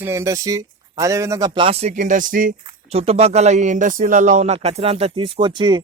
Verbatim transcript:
industry, అదేవిధంగా plastic industry, చుట్టుపక్కల ఈ ఇండస్ట్రీలలో ఉన్న కచరా అంతా తీసుకొచ్చి